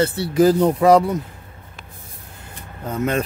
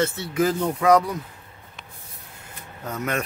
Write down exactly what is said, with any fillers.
Good, no problem. Uh,